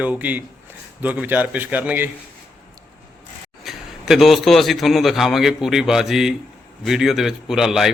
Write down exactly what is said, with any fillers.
ਜੋ ਕਿ ਦੋ ਕੁ ਵਿਚਾਰ ਪੇਸ਼ ਕਰਨਗੇ। ਤੇ ਦੋਸਤੋ ਅਸੀਂ ਤੁਹਾਨੂੰ ਦਿਖਾਵਾਂਗੇ ਪੂਰੀ ਬਾਜੀ ਵੀਡੀਓ ਦੇ ਵਿੱਚ, ਪੂਰਾ ਲਾਈਵ